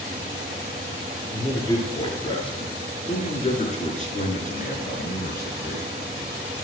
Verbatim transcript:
Another difficult task, who endeavored to explain to him how numerous it grew.